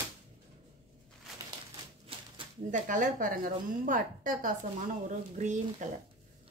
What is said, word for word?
இந்த கலர் பாருங்க, ரொம்ப அட்டகாசமான ஒரு கிரீன் கலர்.